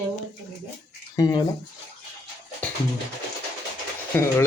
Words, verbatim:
ಒಳ್ಳೆ